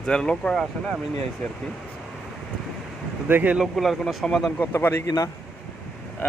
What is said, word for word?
যারা লোক আসে না আমি নিয়ে আইছি আর কি। তো দেখি লোকগুলার কোনো সমাধান করতে পারি কিনা।